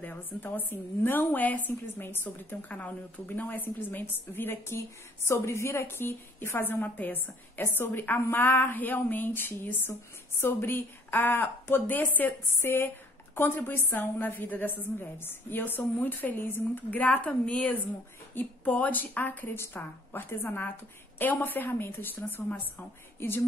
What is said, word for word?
delas. Então, assim, não é simplesmente sobre ter um canal no YouTube, não é simplesmente vir aqui, sobre vir aqui e fazer uma peça. É sobre amar realmente isso, sobre ah, poder ser, ser contribuição na vida dessas mulheres. E eu sou muito feliz e muito grata mesmo. E pode acreditar, o artesanato é uma ferramenta de transformação e de